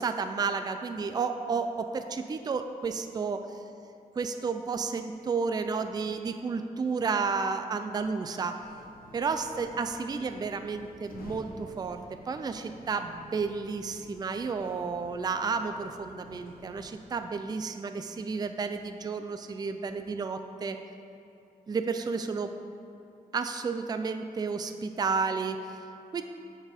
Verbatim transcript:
stata a Malaga, quindi ho, ho, ho percepito questo, questo un po' sentore, no, di, di cultura andalusa, però a Siviglia è veramente molto forte. Poi è una città bellissima, io la amo profondamente, è una città bellissima che si vive bene di giorno, si vive bene di notte, le persone sono assolutamente ospitali.